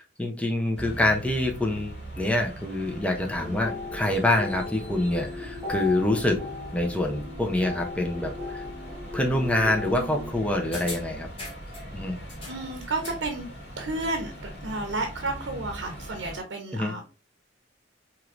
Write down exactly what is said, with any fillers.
จริง ๆ คือการที่คุณ เนี้ย คืออยากจะถามว่า ใครบ้างครับที่คุณเนี่ย คือรู้สึกในส่วนพวกนี้อะครับ เป็นแบบเพื่อนร่วมงาน หรือว่าครอบครัว หรืออะไรยังไงครับ? อือฮึ อืม ก็จะเป็นเพื่อน ร เอ่อ และครอบครัวค่ะ ส่วนใหญ่จะเป็น ออือฮื่า ึ